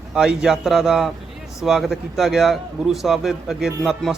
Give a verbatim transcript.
ਆਈ ਯਾਤਰਾ ਦਾ ਸਵਾਗਤ ਕੀਤਾ ਗਿਆ। ਗੁਰੂ ਸਾਹਿਬ ਦੇ ਅੱਗੇ ਨਤਮਸਤਕ